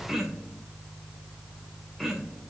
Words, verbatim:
(no speech)